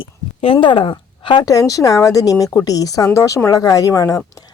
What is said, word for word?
എന്താടാ ആ ടെൻഷൻ ആവാതെ നിമിക്കുട്ടി, സന്തോഷമുള്ള കാര്യമാണ്.